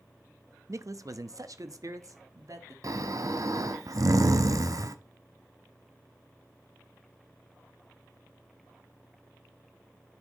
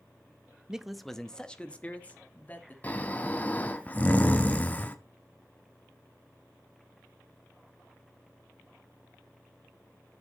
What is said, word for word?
Nicholas was in such good spirits that the...